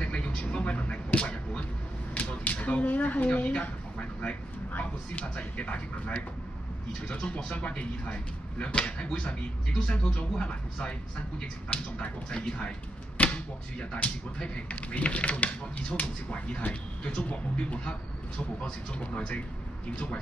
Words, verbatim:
利用全方位能力保衞日本，令到田地都擁有依家強防衞能力，包括司法制人嘅打擊能力。而除咗中國相關嘅議題，兩個人喺會上面亦都商討咗烏克蘭局勢、新冠疫情等重大國際議題。中國駐日大使館批評美日領導人惡意操弄涉華議題，對中國無端抹黑，粗暴干涉中國內政，嚴重違